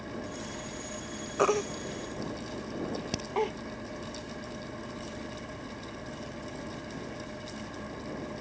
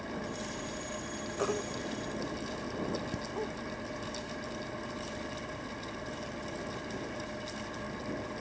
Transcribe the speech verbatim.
(no speech)